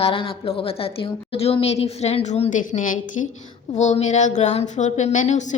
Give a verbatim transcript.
कारण आप लोगों को बताती हूँ। जो मेरी फ्रेंड रूम देखने आई थी वो मेरा ग्राउंड फ्लोर पे, मैंने उससे